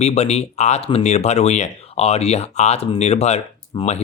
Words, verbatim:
भी बनी, आत्मनिर्भर हुई हैं और यह आत्मनिर्भर महिला